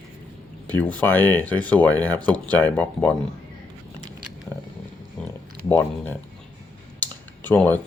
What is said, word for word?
ผิวไฟสวยๆนะครับสุขใจบล็อกบอลบอลเนี่ยช่วงรอย